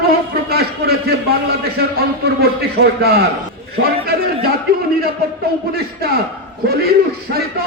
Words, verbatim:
প্রকাশ করেছে বাংলাদেশের অন্তর্বর্তী সরকার। সরকারের জাতীয় নিরাপত্তা উপদেষ্টা খলিল উৎসাহিত